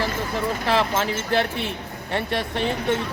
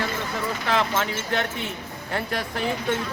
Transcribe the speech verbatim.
सर्व स्टाफ आणि विद्यार्थी यांच्या संयुक्त